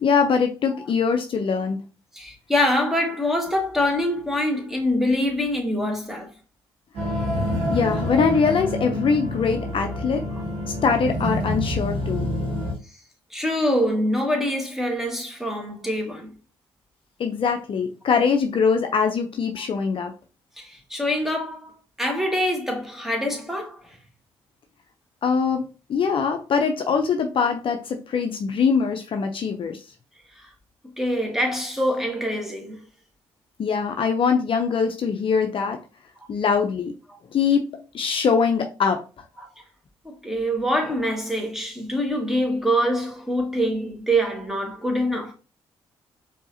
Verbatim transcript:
Yeah, but it took years to learn. Yeah, but was the turning point in believing in yourself? Yeah, when I realized every great athlete started are unsure too. True, nobody is fearless from day one. Exactly. Courage grows as you keep showing up. Showing up every day is the hardest part. Uh, yeah, but it's also the part that separates dreamers from achievers. Okay, that's so encouraging. Yeah, I want young girls to hear that loudly. Keep showing up. Okay, what message do you give girls who think they are not good enough?